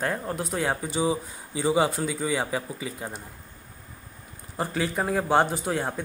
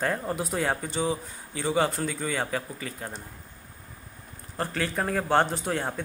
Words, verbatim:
सकता है। और दोस्तों यहाँ पे जो हीरो का ऑप्शन दिख रहा है यहाँ पे आपको क्लिक कर देना है। और क्लिक करने के बाद दोस्तों यहाँ पे